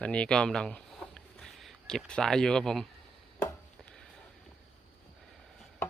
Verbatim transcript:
ตอนนี้ก็กำลังเก็บสายอยู่ครับผม